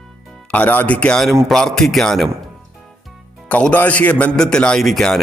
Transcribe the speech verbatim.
ആരാധിക്കാനും പ്രാർത്ഥിക്കാനും കൗദാശിക ബന്ധത്തിലായിരിക്കാനും